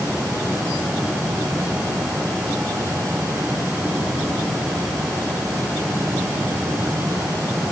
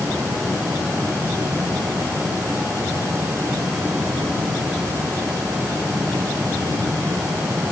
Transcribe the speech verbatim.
(no speech)